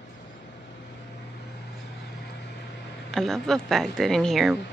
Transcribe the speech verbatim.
I love the fact that in here